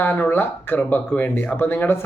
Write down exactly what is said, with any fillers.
ാനുള്ള കൃപയ്ക്ക് വേണ്ടി. അപ്പോൾ നിങ്ങളുടെ